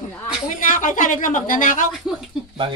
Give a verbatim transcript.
Ako hinakal, sabi lang magnanakaw.